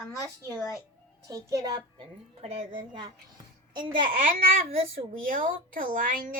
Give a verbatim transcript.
unless you like take it up and put it aside. In the end, I have this wheel to line